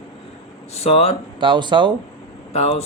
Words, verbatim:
sod, tausaw, taus